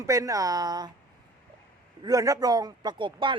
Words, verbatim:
เป็นเรือนรับรองประกบบ้าน